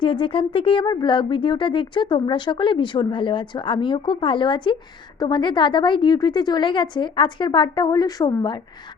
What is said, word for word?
যে যেখান থেকেই আমার ব্লগ ভিডিওটা দেখছো তোমরা সকলে ভীষণ ভালো আছো, আমিও খুব ভালো আছি। তোমাদের দাদাভাই ডিউটিতে চলে গেছে, আজকের বারটা হলো সোমবার।